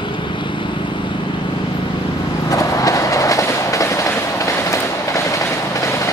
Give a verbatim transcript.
(no speech)